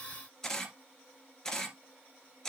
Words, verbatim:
(no speech)